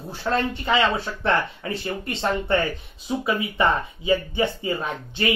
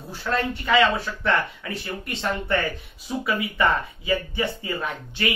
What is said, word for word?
भूषणांची काय आवश्यकता आणि शेवटी सांगताय सुकविता यद्यस्ति राज्ये